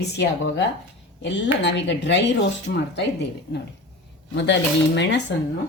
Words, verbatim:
ಬಿಸಿ ಆಗುವಾಗ ಎಲ್ಲ ನಾವೀಗ ಡ್ರೈ ರೋಸ್ಟ್ ಮಾಡ್ತಾ ಇದ್ದೇವೆ ನೋಡಿ. ಮೊದಲಿಗೆ ಈ ಮೆಣಸನ್ನು